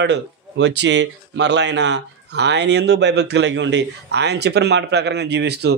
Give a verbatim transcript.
వచ్చి మరలా ఆయన ఆయన యందు భయభక్తి కలిగి ఉండి ఆయన చెప్పిన మాట ప్రకారంగా జీవిస్తూ